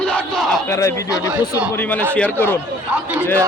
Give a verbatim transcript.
আপনারা ভিডিওটি প্রচুর পরিমাণে শেয়ার করুন যে